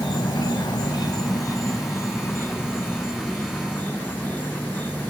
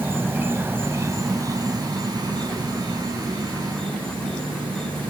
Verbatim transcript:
(no speech)